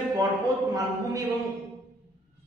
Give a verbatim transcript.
পর্বত মালভূমি এবং